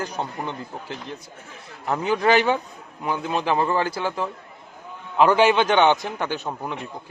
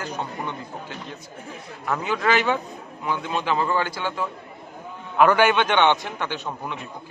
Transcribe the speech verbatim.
সম্পূর্ণ বিপক্ষে গিয়েছে। আমিও ড্রাইভার, মধ্যে মধ্যে আমাকেও গাড়ি চালাতে হয়, আরও ড্রাইভার যারা আছেন তাদের সম্পূর্ণ বিপক্ষে।